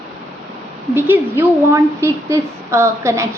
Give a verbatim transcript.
because you won't fix this uh, connection.